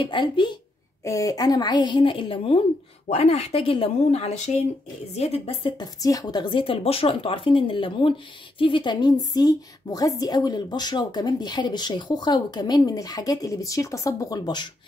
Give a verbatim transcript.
قلبي آه انا معايا هنا الليمون، وانا هحتاج الليمون علشان زياده بس التفتيح وتغذيه البشره. انتوا عارفين ان الليمون فيه فيتامين سي مغذي قوي للبشره، وكمان بيحارب الشيخوخه، وكمان من الحاجات اللي بتشيل تصبغ البشره.